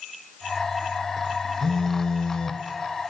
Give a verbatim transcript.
(no speech)